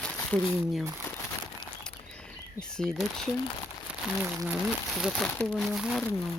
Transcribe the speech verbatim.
коріння сідачі. Не знаю, запаковано гарно.